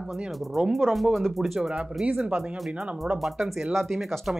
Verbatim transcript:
வந்து எனக்கு ரொம்ப ரொம்ப வந்து பிடிச்ச ஒரு ஆப். ரீசன் பார்த்தீங்க அப்படின்னா நம்மளோட பட்டன்ஸ் எல்லாத்தையுமே கஸ்டமைஸ்